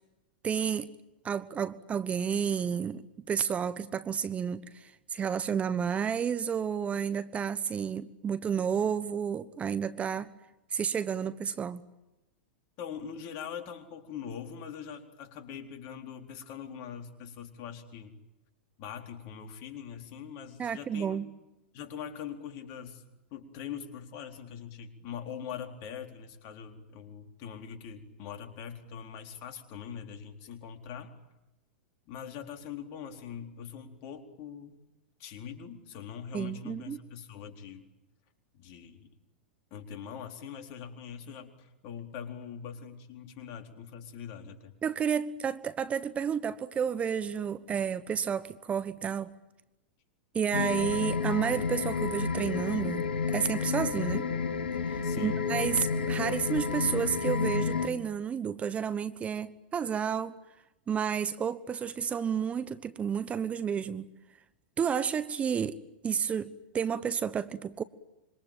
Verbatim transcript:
tem al- al- alguém, pessoal que está conseguindo se relacionar mais ou ainda está assim muito novo, ainda está se chegando no pessoal? Então, no geral, eu tá um pouco novo, mas eu já acabei pegando, pescando algumas pessoas que eu acho que batem com o meu feeling, assim, mas Ah, já que tem, bom. já tô marcando corridas, por, treinos por fora, assim, que a gente, uma- ou mora perto, que nesse caso eu, eu tenho um amigo que mora perto, então é mais fácil também, né, da gente se encontrar, mas já tá sendo bom, assim, eu sou um pouco tímido, se eu não, realmente Sim. não conheço a Uhum. pessoa de, de antemão, assim, mas se eu já conheço, eu já, eu pego bastante intimidade, com facilidade até. Eu queria até, até te perguntar, porque eu vejo é, o pessoal que corre e tal, e aí a maioria do pessoal que eu vejo treinando é sempre sozinho, né? Sim. Mas raríssimas pessoas que eu vejo treinando em dupla. Geralmente é casal, mas ou pessoas que são muito, tipo, muito amigos mesmo. Tu acha que isso tem uma pessoa para, tipo,